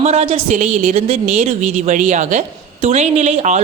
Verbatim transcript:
காமராஜர் சிலையிலிருந்து நேரு வீதி வழியாக துணைநிலை ஆளுநர்